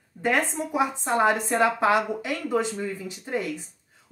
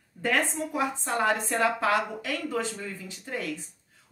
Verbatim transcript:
décimo quarto salário será pago em dois mil e vinte e três?